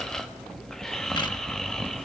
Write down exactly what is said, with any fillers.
(no speech)